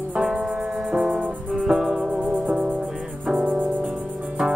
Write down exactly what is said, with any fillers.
wind blowing.